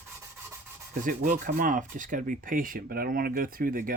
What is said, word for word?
because it will come off. Just got to be patient, but I don't want to go through the